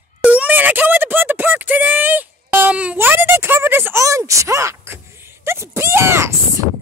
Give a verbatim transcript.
Oh man, I can't wait to play at the park today! Um, why did they cover this all in chalk? That's B S!